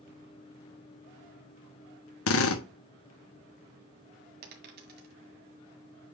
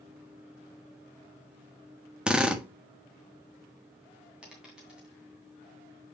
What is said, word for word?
(no speech)